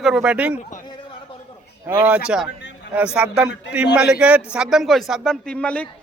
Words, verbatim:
করবে ব্যাটিং। ও আচ্ছা, সাদ্দাম টিম মালিকের সাদ্দাম কই সাদ্দাম টিম মালিক